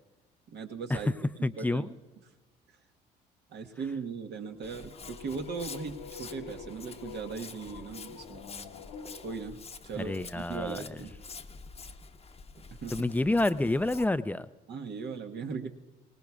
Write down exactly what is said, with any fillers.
मैं तो बस आइसक्रीम पढ़ क्यों? रहा हूँ। आइसक्रीम में नहीं रहना था यार, क्योंकि वो तो भाई छोटे पैसे, मतलब कुछ ज्यादा ही थी ना उसमें। कोई ना, चलो अरे इसी वाला है। यार, तो मैं ये भी हार गया, ये वाला भी हार गया। हाँ ये वाला भी हार गया।